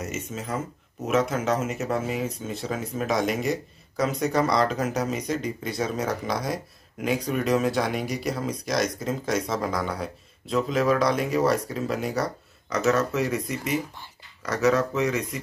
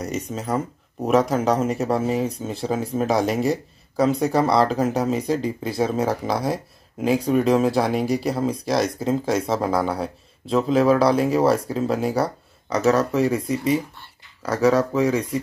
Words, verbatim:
इसमें हम पूरा ठंडा होने के बाद में इस मिश्रण इसमें डालेंगे। कम से कम आठ घंटे हमें इसे डीप फ्रीजर में रखना है। नेक्स्ट वीडियो में जानेंगे कि हम इसके आइसक्रीम कैसा बनाना है। जो फ्लेवर डालेंगे वो आइसक्रीम बनेगा। अगर आपको ये रेसिपी अगर आपको ये रेसिपी